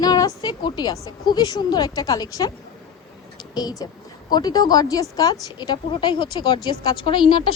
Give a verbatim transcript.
বেনারসে কোটি আছে, খুবই সুন্দর একটা কালেকশন। এই যে কোটিতেও গর্জিয়াস কাজ, এটা পুরোটাই হচ্ছে গর্জিয়াস কাজ করা। ইনারটা